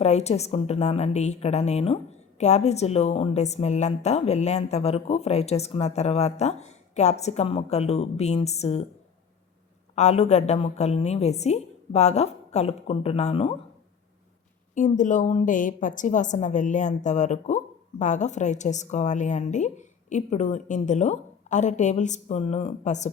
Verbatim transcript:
Fry చేసుకుంటున్నానండి. ఇక్కడ నేను క్యాబేజీలో ఉండే స్మెల్ అంతా వెళ్ళేంత వరకు ఫ్రై చేసుకున్న తర్వాత క్యాప్సికమ్ ముక్కలు, బీన్స్, ఆలుగడ్డ ముక్కల్ని వేసి బాగా కలుపుకుంటున్నాను. ఇందులో ఉండే పచ్చివాసన వెళ్ళేంత వరకు బాగా ఫ్రై చేసుకోవాలి అండి. ఇప్పుడు ఇందులో అర టేబుల్ స్పూన్ పసుపు,